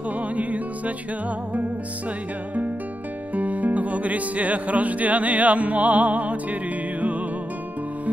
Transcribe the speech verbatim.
тоні зачався я, во гресех рожден я матерью.